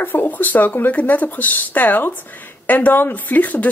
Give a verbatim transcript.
Even opgestoken omdat ik het net heb gestyled. En dan vliegt het dus